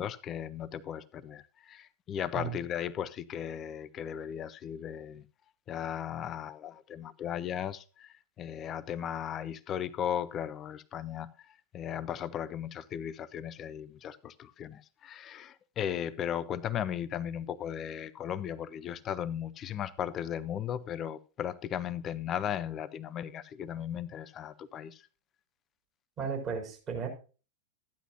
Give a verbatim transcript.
que no te puedes perder. Y a partir de ahí, pues sí que, que deberías ir eh, ya a tema playas, eh, a tema histórico. Claro, España eh, han pasado por aquí muchas civilizaciones y hay muchas construcciones. Eh, pero cuéntame a mí también un poco de Colombia, porque yo he estado en muchísimas partes del mundo, pero prácticamente en nada en Latinoamérica, así que también me interesa tu país. Vale, pues primero.